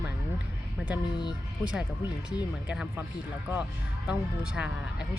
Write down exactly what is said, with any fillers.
เหมือนมันจะมีผู้ชายกับผู้หญิงที่เหมือนกระทำความผิดแล้วก็ต้องบูชาไอ้ผู้